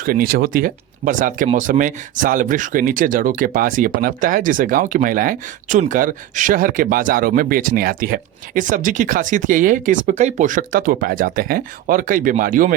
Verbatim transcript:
के नीचे होती है। बरसात के मौसम में साल वृक्ष के नीचे जड़ों के पास ये पनपता है, जिसे गांव की महिलाएं चुनकर शहर के बाजारों में बेचने आती है। इस सब्जी की खासियत यही है कि इसमें कई पोषक तत्व पाए जाते हैं और कई बीमारियों में